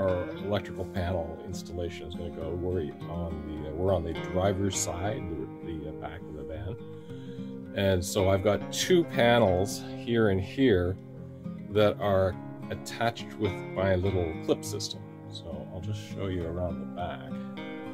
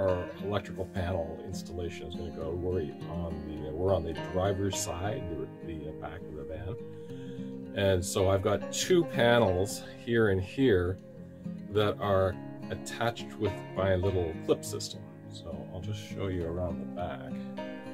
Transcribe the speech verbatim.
Our electrical panel installation is going to go. We're on the uh, we're on the driver's side, the, the back of the van, and so I've got two panels here and here that are attached with my little clip system. So I'll just show you around the back.